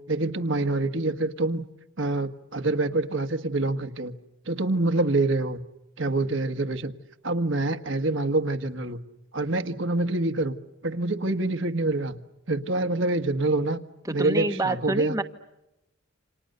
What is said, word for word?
लेकिन तुम माइनॉरिटी या फिर तुम अदर बैकवर्ड क्लासेस से बिलोंग करते हो, तो तुम मतलब ले रहे हो क्या बोलते हैं रिजर्वेशन। अब मैं एज ए मान लो मैं जनरल हूँ और मैं इकोनॉमिकली वीकर हूँ, बट मुझे कोई बेनिफिट नहीं मिल रहा, फिर तो यार मतलब ये जनरल होना तो मेरे तुमने लिए एक बात श्राप हो सुनी, गया।